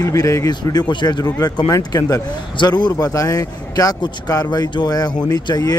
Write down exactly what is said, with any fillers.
भी रहेगी। इस वीडियो को शेयर जरूर करें, कमेंट के अंदर ज़रूर बताएं क्या कुछ कार्रवाई जो है होनी चाहिए।